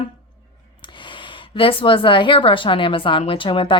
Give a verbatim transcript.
This was a hairbrush on Amazon, which I went back